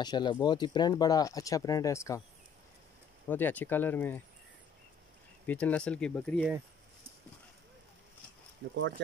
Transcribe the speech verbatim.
माशाल्लाह बहुत ही प्रिंट बड़ा अच्छा प्रिंट है इसका, बहुत ही अच्छे कलर में। पीतल नस्ल की बकरी है। रिकॉर्ड